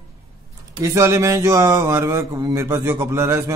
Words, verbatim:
इस वाले में जो हमारे मेरे पास जो कपलर है इसमें